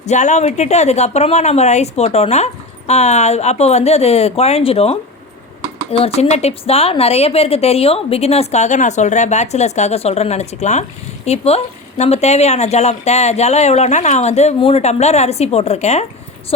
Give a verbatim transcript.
ஜலம் விட்டுட்டு அதுக்கப்புறமா நம்ம ரைஸ் போட்டோன்னா அப்போ வந்து அது குழஞ்சிடும். இது ஒரு சின்ன டிப்ஸ் தான், நிறைய பேருக்கு தெரியும், பிகினர்ஸ்க்காக நான் சொல்கிறேன், பேச்சுலர்ஸ்க்காக சொல்கிறேன்னு நினச்சிக்கலாம். இப்போது நம்ம தேவையான ஜலம் தே ஜலம் எவ்வளோன்னா நான் வந்து மூணு டம்ளர் அரிசி போட்டிருக்கேன்.